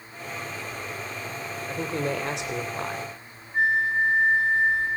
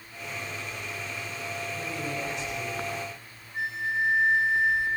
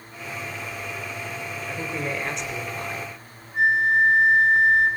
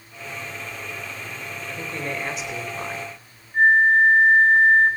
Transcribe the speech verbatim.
I think we may ask to apply.